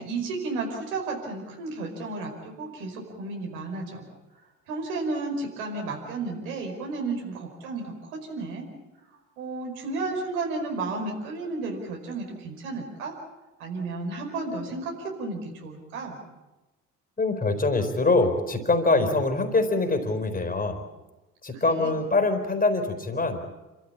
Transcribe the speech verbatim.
이직이나 투자 같은 큰 결정을 앞두고 계속 고민이 많아져. 평소에는 직감에 맡겼는데 이번에는 좀 걱정이 더 커지네. 어, 중요한 순간에는 마음에 끌리는 대로 결정해도 괜찮을까? 아니면 한 번 더 생각해 보는 게 좋을까? 큰 결정일수록 직감과 이성을 함께 쓰는 게 도움이 돼요. 그래? 직감은 빠른 판단에 좋지만